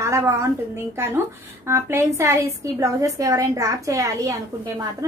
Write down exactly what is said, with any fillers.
చాలా బాగుంటుంది. ఇంకాను ప్లెయిన్ శారీస్ కి బ్లౌజెస్ కి ఎవరైనా డ్రాప్ చేయాలి అనుకుంటే మాత్రం